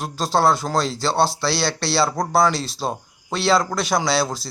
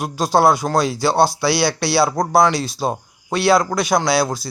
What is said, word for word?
যুদ্ধ চলার সময় যে অস্থায়ী একটা এয়ারপোর্ট বানানো হয়েছিল ওই এয়ারপোর্টের সামনে আয়া পড়ছি।